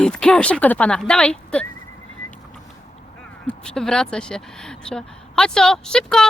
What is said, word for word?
Szybko do pana, dawaj! Ty. Przewraca się. Trzeba. Chodź tu, szybko!